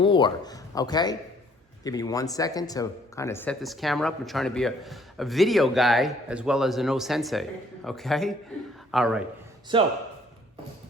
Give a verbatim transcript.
more, okay? Give me one second to kind of set this camera up. I'm trying to be a, a video guy as well as a no sensei, okay? All right, so